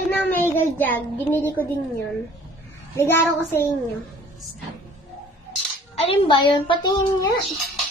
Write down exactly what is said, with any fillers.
Ito na may gagjag. Binili ko din yun. Regalo ko sa inyo. Stop. Alin ba yun? Patingin niya.